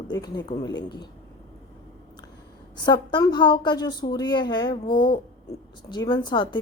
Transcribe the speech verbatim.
देखने को मिलेंगी। सप्तम भाव का जो सूर्य है वो जीवन साथी